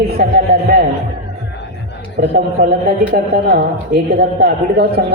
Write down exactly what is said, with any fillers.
संघादरम्यान प्रथम फलंदाजी करताना एकदंत आबिडगाव संघ